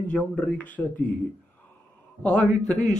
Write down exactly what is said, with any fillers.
un rixatie. Ai trist